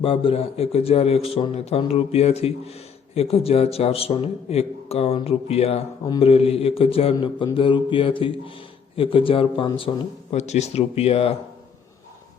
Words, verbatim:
બાબરા એક હજાર એકસો ને ત્રણ રૂપિયાથી એક હજાર ચારસો ને એકાવન રૂપિયા, અમરેલી એક હજાર ને પંદર રૂપિયાથી એક હજાર પાંચસો ને પચીસ રૂપિયા।